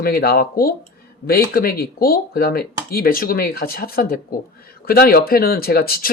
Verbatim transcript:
금액이 나왔고 매입 금액이 있고 그 다음에 이 매출 금액이 같이 합산됐고 그 다음에 옆에는 제가 지출